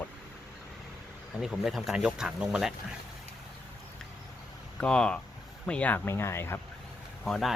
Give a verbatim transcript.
อันนี้ผมได้ทำการยกถังลงมาแล้วก็ไม่ยากไม่ง่ายครับพอได้